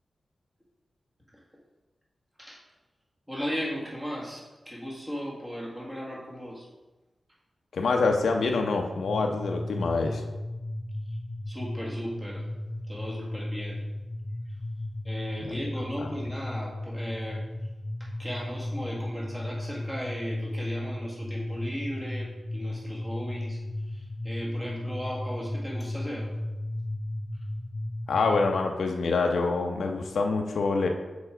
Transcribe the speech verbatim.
Hola Diego, ¿qué más? Qué gusto poder volver a hablar con vos. ¿Qué más, Sebastián? ¿Bien o no? ¿Cómo vas desde la última vez? Súper, súper, todo súper bien. Eh, Me Diego, no, encanta. pues nada, po- eh, quedamos como de conversar acerca de lo que hacíamos en nuestro tiempo libre, y nuestros hobbies. Eh, por ejemplo, ¿a, a vos qué te gusta hacer? Ah, bueno, hermano, pues mira, yo me gusta mucho leer.